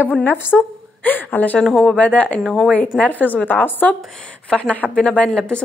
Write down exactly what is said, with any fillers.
نفسه علشان هو بدأ ان هو يتنرفز ويتعصب، فاحنا حبينا بقى نلبسه